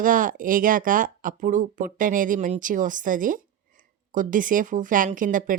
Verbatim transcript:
బాగా ఏగాక అప్పుడు పొట్టు అనేది మంచిగా వస్తుంది. కొద్దిసేపు ఫ్యాన్ కింద పెడితే